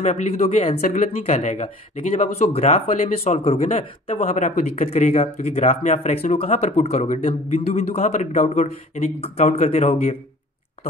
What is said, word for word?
में आप लिख दोगे आंसर गलत नहीं कहलाएगा, लेकिन जब आप उसको ग्राफ वाले में सॉल्व करोगे ना तब वहाँ पर आपको दिक्कत करेगा, क्योंकि ग्राफ में आप फ्रैक्शन को कहाँ पर पुट करोगे, बिंदु बिंदु कहाँ पर डाउट कर यानी काउंट करते रहोगे। तो